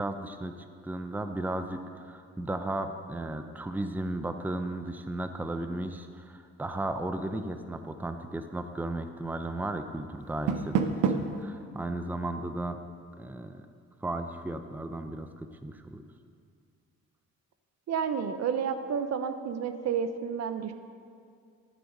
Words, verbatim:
biraz dışına çıktığında birazcık daha e, turizm batağının dışında kalabilmiş, daha organik esnaf, otantik esnaf görme ihtimalim var ya kültür dairesi. Aynı zamanda da e, fahiş fiyatlardan biraz kaçınmış oluyoruz. Yani öyle yaptığın zaman hizmet seviyesinden düş.